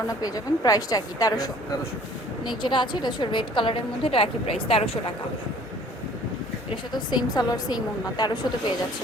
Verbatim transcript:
না পেয়ে যাবেন। প্রাইসটা কি? তেরোশো। নেক্সট যেটা আছে এটা হচ্ছে রেড কালারের মধ্যে, এটা একই প্রাইস তেরোশো টাকা। এর সাথে সেম সালোয়ার সেম ওড়না, তেরোশোতে পেয়ে যাচ্ছে।